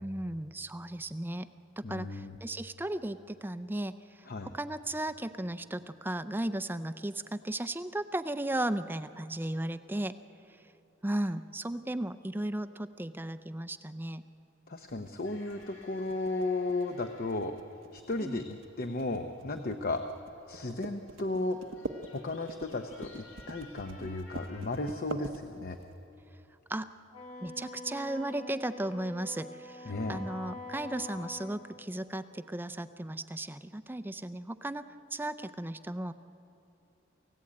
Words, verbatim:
うん、そうですね。だうーから、ん。私一人で行ってたんで、はい。他のツアー客の人とかガイドさんが気遣って「写真撮ってあげるよ」みたいな感じで言われて、うん、そうでも色々撮っていただきましたね。確かにそういうところだと、ひとりで行っても、なんていうか、自然と他の人たちと一体感というか、生まれそうですよね。あ、めちゃくちゃ生まれてたと思います。あね。の、ガイドさんもすごく気遣ってくださってましたし、ありがたいですよね。他のツアー客の人も